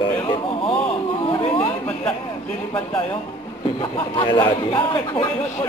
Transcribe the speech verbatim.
Oo, lilipad tayo. Nga lagi.